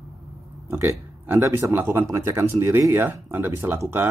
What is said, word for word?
Oke, Anda bisa melakukan pengecekan sendiri ya. Anda bisa lakukan